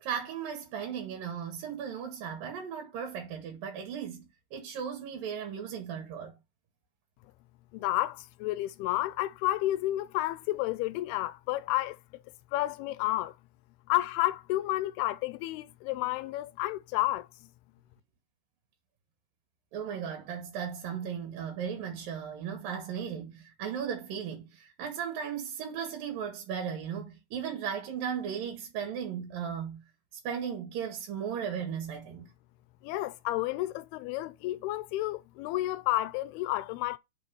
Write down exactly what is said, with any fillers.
tracking my spending in a simple notes app, and I'm not perfect at it, but at least it shows me where I'm losing control. That's really smart. I tried using a fancy budgeting app, but I, it stressed me out. I had too many categories, reminders, and charts. Oh my God, that's that's something uh, very much uh, you know fascinating. I know that feeling, and sometimes simplicity works better. You know, even writing down daily spending uh, spending gives more awareness, I think. Yes, awareness is the real key. Once you know your pattern, you automatically